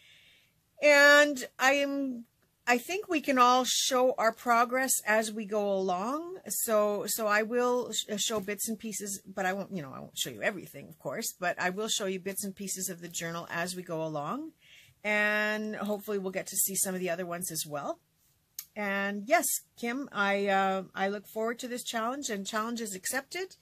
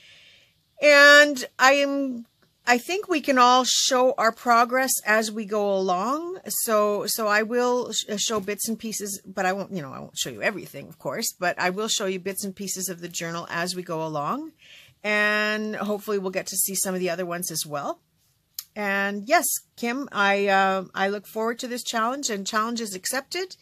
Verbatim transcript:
And I am, I think we can all show our progress as we go along. So, so I will show bits and pieces, but I won't, you know, I won't show you everything, of course, but I will show you bits and pieces of the journal as we go along. And hopefully we'll get to see some of the other ones as well. And yes, Kim, I, uh, I look forward to this challenge, and challenge is accepted.